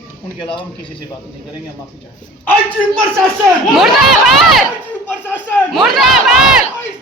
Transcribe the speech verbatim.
उनके अलावा हम किसी से बात नहीं करेंगे, हम माफी चाहते हैं। प्रशासन मुर्दाबाद, प्रशासन मुर्दाबाद।